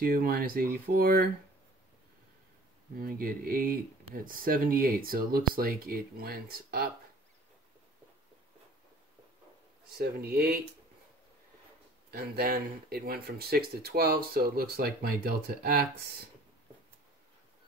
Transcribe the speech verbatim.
two minus eighty-four. And we get eight. That's seventy-eight. So it looks like it went up seventy-eight. And then it went from six to twelve. So it looks like my delta x